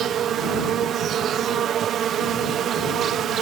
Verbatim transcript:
(no speech)